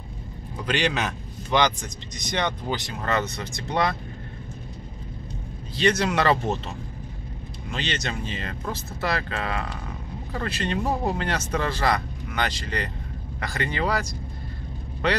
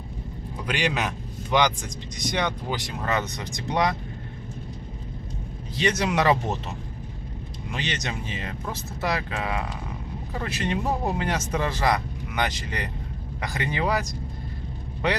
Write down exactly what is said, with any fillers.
Время двадцать пятьдесят, восемь градусов тепла. Едем на работу. Но едем не просто так, а... Короче, немного у меня сторожа начали охреневать.